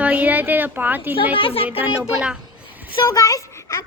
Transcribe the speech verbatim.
ఇదైతే పాత ఇల్లు అయితే ఉంది దాని లోపల. So guys